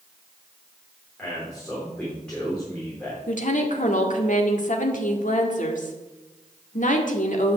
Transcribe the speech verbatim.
Lieutenant Colonel commanding seventeenth Lancers. nineteen oh